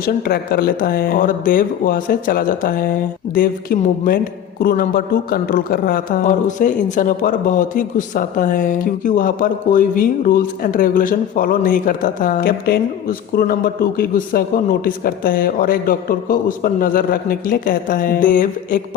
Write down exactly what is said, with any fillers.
Track कर लेता है और देव वहां से चला जाता है। देव की movement crew number two control कर रहा था और उसे इंसानों पर बहुत ही गुस्सा आता है क्योंकि वहाँ पर कोई भी रूल्स एंड रेगुलेशन फॉलो नहीं करता था। कैप्टन उस क्रू नंबर टू की गुस्सा को नोटिस करता है और एक डॉक्टर को उस पर नजर रखने के लिए कहता है। देव एक